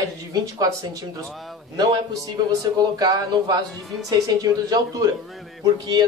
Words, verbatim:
de vinte e quatro centímetros, não é possível você colocar num vaso de vinte e seis centímetros de altura, porque